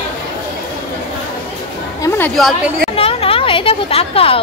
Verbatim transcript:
Emang nak jual peli? Nah, nah, itu aku takau.